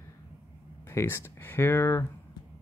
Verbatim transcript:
paste here.